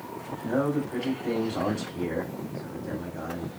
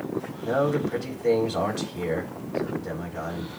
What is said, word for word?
No, the pretty things aren't here, said the demigod.